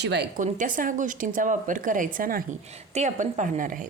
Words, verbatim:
शिवाय कोणत्या सहा गोष्टींचा वापर करायचा नाही ते आपण पाहणार आहे.